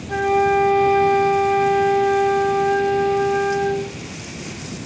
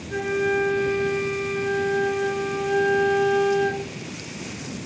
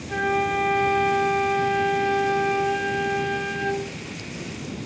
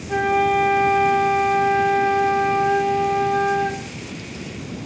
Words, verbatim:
(no speech)